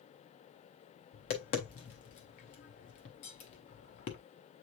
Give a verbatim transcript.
(no speech)